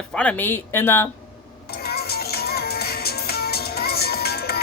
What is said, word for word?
in front of me in the